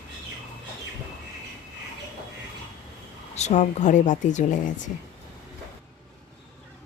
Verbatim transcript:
সব ঘরে বাতি জ্বলে গেছে।